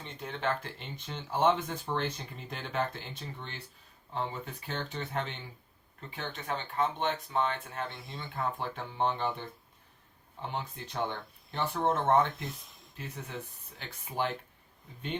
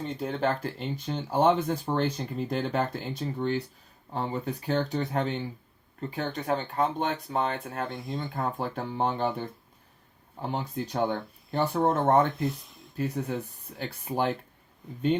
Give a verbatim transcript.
can be dated back to ancient. A lot of his inspiration can be dated back to ancient Greece, um, with his characters having, with characters having complex minds and having human conflict among other, amongst each other. He also wrote erotic piece, pieces as like Venus.